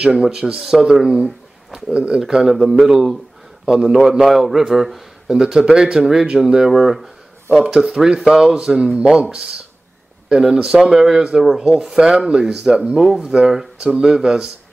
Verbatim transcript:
which is southern, in kind of the middle on the North Nile River. In the Tibetan region, there were up to three thousand monks. And in some areas, there were whole families that moved there to live as